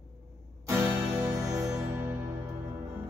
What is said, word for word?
(no speech)